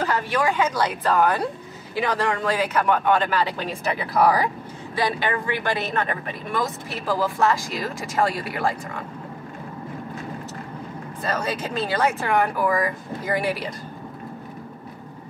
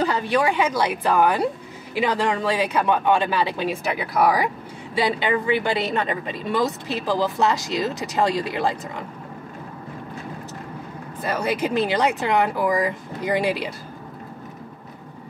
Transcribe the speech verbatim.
You have your headlights on. You know, normally they come on automatic when you start your car. Then everybody, not everybody, most people will flash you to tell you that your lights are on. So it could mean your lights are on or you're an idiot.